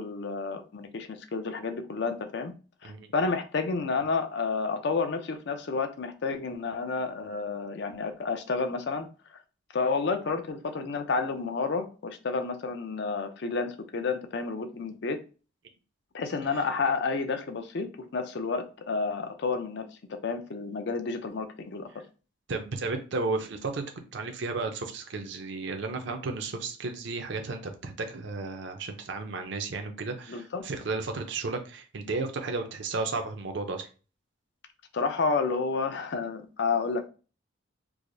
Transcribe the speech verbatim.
الكوميونيكيشن سكيلز، الحاجات دي كلها انت فاهم. فانا محتاج ان انا آه، اطور نفسي، وفي نفس الوقت محتاج ان انا آه، يعني أك- اشتغل مثلا. فوالله قررت الفتره دي ان انا اتعلم مهاره واشتغل مثلا فريلانس وكده انت فاهم، ريموتلي من البيت، بحيث ان انا احقق اي دخل بسيط، وفي نفس الوقت آه، اطور من نفسي انت فاهم في المجال الديجيتال ماركتنج بالاخص. طب طب انت هو في الفتره اللي كنت بتتعلم فيها بقى السوفت سكيلز دي، اللي انا فهمته ان السوفت سكيلز دي حاجات انت بتحتاجها عشان تتعامل مع الناس يعني وكده، بالظبط. في خلال فتره شغلك. انت ايه اكتر حاجه بتحسها صعبه في الموضوع ده اصلا؟ الصراحه اللي هو اقول لك